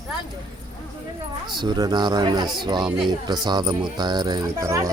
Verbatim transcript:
సూర్యనారాయణ స్వామి ప్రసాదము తయారైన తర్వాత